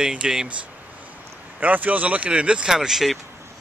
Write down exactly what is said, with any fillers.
games. And our fields are looking in this kind of shape